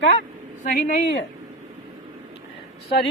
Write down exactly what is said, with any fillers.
का सही नहीं है। शरीर